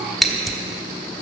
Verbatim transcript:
(no speech)